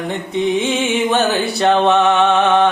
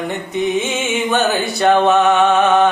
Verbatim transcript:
ती वर्षावा